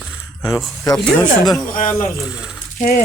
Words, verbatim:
Yok yaptın şunda. Ayarlarız onları. He.